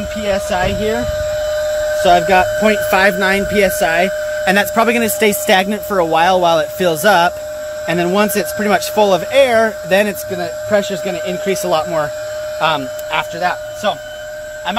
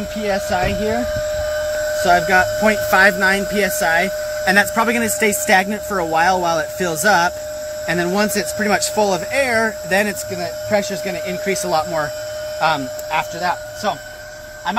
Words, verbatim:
P S I here. So I've got zero point five nine P S I, and that's probably going to stay stagnant for a while while it fills up. And then once it's pretty much full of air, then it's gonna pressure's going to increase a lot more um, after that. So I'm